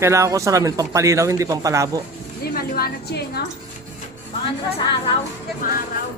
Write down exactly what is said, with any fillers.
Kailangan ko salamin pampalinaw, hindi pampalabo. Hindi, maliwanag siya, no? Mga ano sa araw, maaraw.